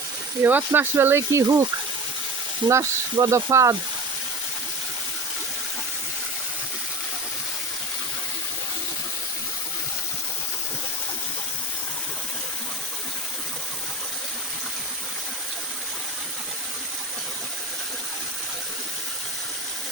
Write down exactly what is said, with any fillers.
І от наш великий гук, наш водопад.